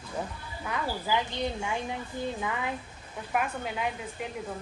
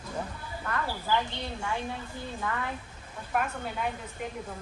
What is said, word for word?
Ủa? Đó, một giai viên, này, này, kia, này. Mas pásame, này, desde